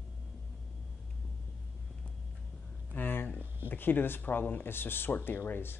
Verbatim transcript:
And the key to this problem is to sort the arrays.